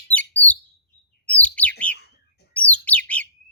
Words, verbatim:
(no speech)